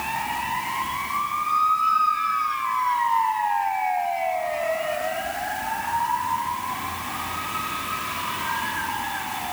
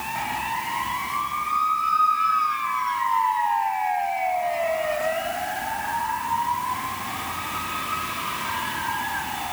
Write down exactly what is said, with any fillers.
(no speech)